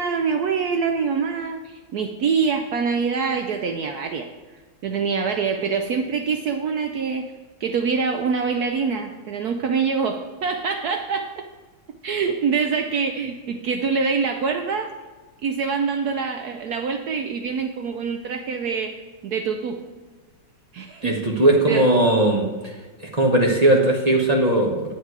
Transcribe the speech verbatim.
Mi abuela, mi mamá, mis tías para Navidad, yo tenía varias. Yo tenía varias, pero siempre quise una que, que tuviera una bailarina, pero nunca me llegó. De esas que, que tú le das la cuerda y se van dando la, la vuelta y, y vienen como con un traje de, de tutú. El tutú es como, es como parecido al traje que usan los,